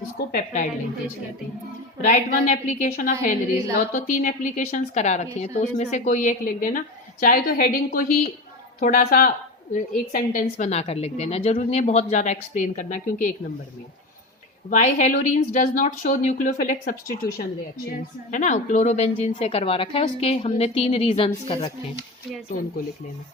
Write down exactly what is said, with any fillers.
इसको peptide linkage कहते हैं। Right one application of Henry's. लो तो तीन एप्लीकेशंस करा रखे हैं, तो उसमें से कोई एक लिख देना, चाहे तो हेडिंग को ही थोड़ा सा एक सेंटेंस बनाकर लिख देना, जरूरी नहीं बहुत ज्यादा एक्सप्लेन करना क्योंकि एक नंबर में। Y हेलोरीन्स does not show nucleophilic substitution reaction, है ना, क्लोरोबेंजीन से करवा रखा है, उसके हमने तीन रीजंस कर रखे हैं, तो उनको लिख लेना।